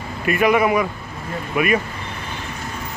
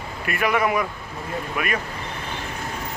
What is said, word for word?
ठीक चलता काम कर? वधिया।